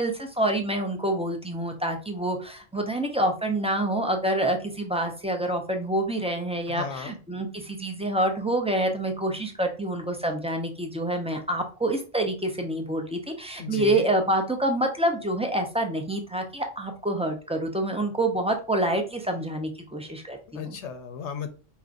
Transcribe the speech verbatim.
दिल से सॉरी मैं उनको बोलती हूँ, ताकि वो होता है ना कि ऑफेंड ना हो। अगर अ, किसी बात से अगर ऑफेंड हो भी रहे हैं या हाँ, उम, किसी चीज़ से हर्ट हो गए हैं, तो मैं कोशिश करती हूँ उनको समझाने की, जो है मैं आपको इस तरीके से नहीं बोल रही थी। मेरे जी, अ, बातों का मतलब जो है ऐसा नहीं था कि आपको हर्ट करूँ। तो मैं उनको बहुत पोलाइटली समझाने की कोशिश करती हूँ। अच्छा, वाह! मत